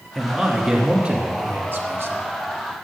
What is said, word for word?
And I get more convicted.